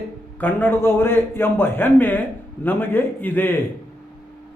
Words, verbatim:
ಕನ್ನಡದವರೇ ಎಂಬ ಹೆಮ್ಮೆ ನಮಗೆ ಇದೆ.